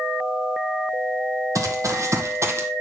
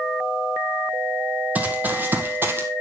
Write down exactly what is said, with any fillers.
(no speech)